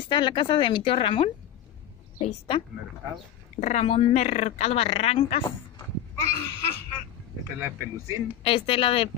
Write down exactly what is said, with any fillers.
Esta es la casa de mi tío Ramón. Ahí está. Mercado. Ramón Mercado Barrancas. Esta es la de Pelusín. Esta es la de